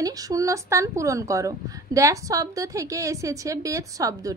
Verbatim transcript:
শূন্যস্থান পূরণ করো। ড্যাশ শব্দ থেকে এসেছে বেদ শব্দটি।